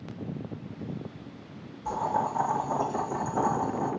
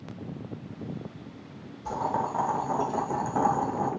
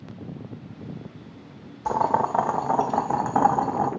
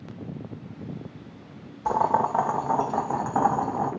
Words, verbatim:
(no speech)